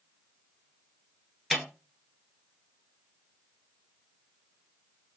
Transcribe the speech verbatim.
(no speech)